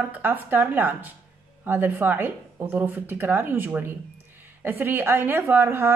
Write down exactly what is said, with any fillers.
after lunch. هذا الفاعل وظروف التكرار usually. three I never have